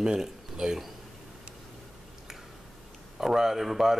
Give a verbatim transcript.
minute later. All right, everybody.